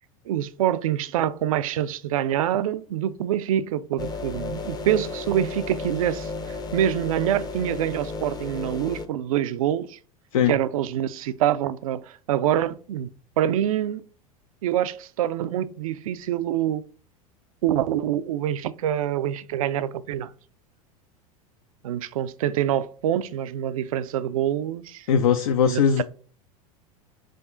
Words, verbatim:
O Sporting está com mais chances de ganhar do que o Benfica, porque eu penso que se o Benfica quisesse mesmo ganhar, tinha ganho ao Sporting na Luz por dois golos, Sim. que era o que eles necessitavam. Para... Agora, para mim, eu acho que se torna muito difícil o, o, o, o, Benfica, o Benfica ganhar o campeonato. Vamos com setenta e nove pontos, mas uma diferença de golos. E vocês... vocês...